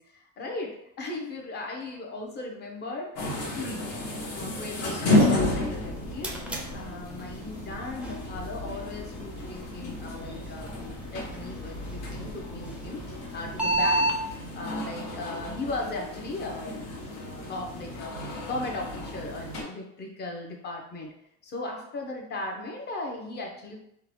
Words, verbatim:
Right? I feel- I also remember when I was a kid, uh, my dad and my father always would bring him, uh, like, uh, like me, when he came to bring him uh, to the bank. Uh, like, uh, he was actually uh, gov- like a government official in electrical department. So after the retirement, uh, he actually